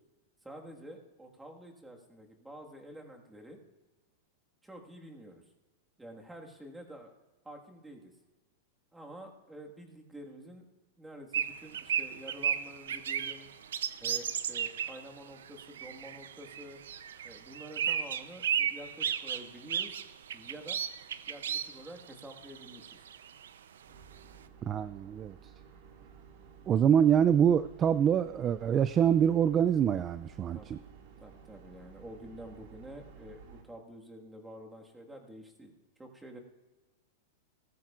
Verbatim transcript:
Sadece o tablo içerisindeki bazı elementleri çok iyi bilmiyoruz. Yani her şeyle de hakim değiliz. Ama e, bildiklerimizin neredeyse bütün işte yarılanma ömrü diyelim, e, işte kaynama noktası, donma noktası, e, bunların tamamını yaklaşık olarak biliyoruz ya da yaklaşık olarak hesaplayabilmişiz. Ha, evet. O zaman yani bu tablo e, yaşayan bir organizma yani şu an için. Tabii tabii, yani o günden bugüne e, bu tablo üzerinde var olan şeyler değişti. Çok şeyler